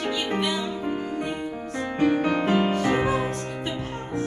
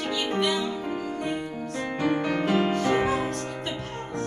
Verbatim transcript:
to give them